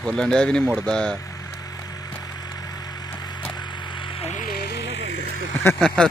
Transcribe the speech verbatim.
खोलन दिया भी नहीं मुड़दा है।